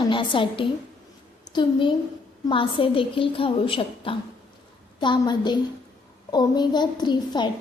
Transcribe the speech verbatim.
खाण्यासाठी तुम्ही मासे देखील खाऊ शकता. त्यामध्ये ओमेगा थ्री फॅटी